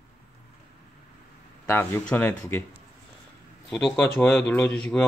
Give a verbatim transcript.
딱 육천에 두 개. 구독과 좋아요 눌러주시고요.